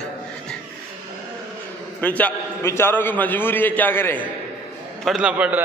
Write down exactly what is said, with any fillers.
बेचारों की मजबूरी है, क्या करें, पढ़ना पड़ रहा है।